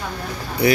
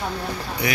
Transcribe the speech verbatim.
Tamam.